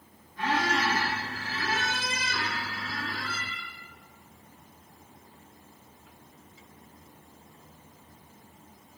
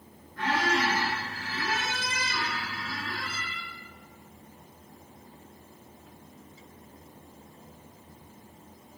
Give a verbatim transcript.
(no speech)